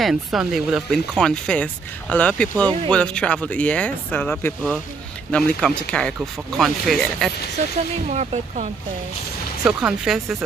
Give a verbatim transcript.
And Sunday would have been Cornfest. A lot of people really? would have traveled. Yes, a lot of people normally come to Carriacou for Cornfest. Yes. So tell me more about Cornfest. So Cornfest is